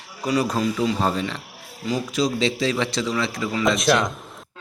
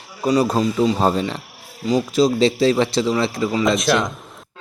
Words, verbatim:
কোনো ঘুমটুম হবে না। মুখ চোখ দেখতেই পাচ্ছ তোমরা কিরকম লাগছে।